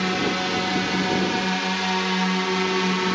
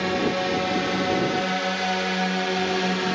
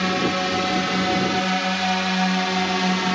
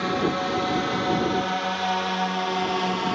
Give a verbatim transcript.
(no speech)